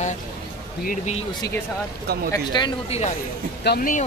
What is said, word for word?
भीड़ भी उसी के साथ कम होती एक्सटेंड होती जा रही है, कम नहीं